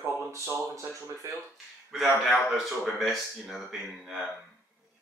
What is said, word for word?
problem to solve in central midfield? Without doubt, those two have been missed. You know, they've been um,